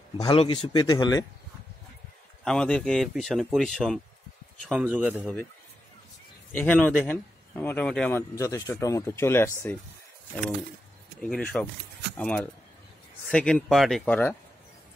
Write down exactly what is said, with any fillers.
ভালো কিছু পেতে হলে আমাদেরকে এর পিছনে পরিশ্রম শ্রম যোগাতে হবে। এখানেও দেখেন মোটামুটি আমার যথেষ্ট টমেটো চলে আসছে এবং এগুলি সব আমার সেকেন্ড পার্টে করা